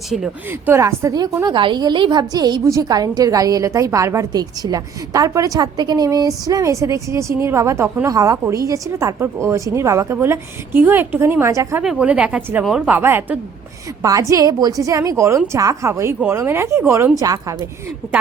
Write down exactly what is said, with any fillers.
ছিল। তো রাস্তা দিয়ে কোনো গাড়ি গেলেই ভাবছি এই বুঝি কারেন্টের গাড়ি এলো, তাই বারবার দেখছিলাম। তারপরে ছাদ থেকে নেমে এসেছিলাম, এসে দেখছি যে চিনির বাবা তখনও হাওয়া করেই যাচ্ছিলো। তারপর চিনির বাবাকে বললাম, কী গো একটুখানি মাজা খাবে বলে দেখাচ্ছিলাম। ওর বাবা এত বাজে, বলছে যে আমি গরম চা খাবো, এই গরমে নাকি গরম চা খাবে।